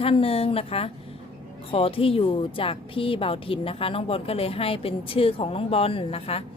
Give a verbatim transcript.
ท่านหนึ่งนะคะขอที่อยู่จากพี่บ่าวถิ่นนะคะน้องบอลก็เลยให้เป็นชื่อของน้องบอลนะคะ